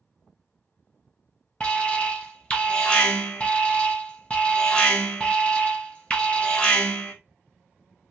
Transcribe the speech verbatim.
(no speech)